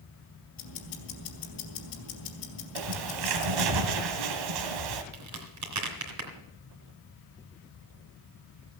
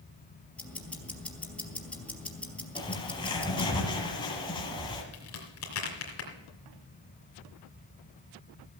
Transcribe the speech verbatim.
(no speech)